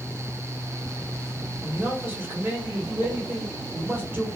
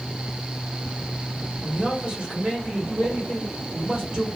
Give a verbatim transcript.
When the officer's commanding you to do anything, you must do